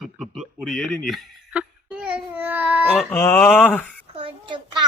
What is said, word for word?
우리 예린이. 어, 어.